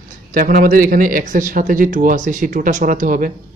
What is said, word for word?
তো এখন আমাদের এখানে এক্স এর সাথে যে টু আছে সেই টুটা সরাতে হবে।